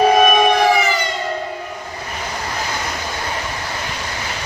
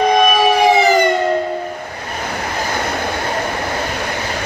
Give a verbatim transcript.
(no speech)